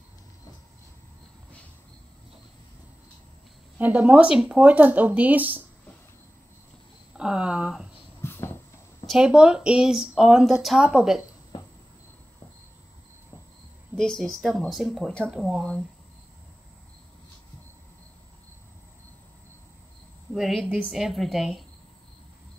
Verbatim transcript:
And the most important of this uh, table is on the top of it. This is the most important one. We read this every day.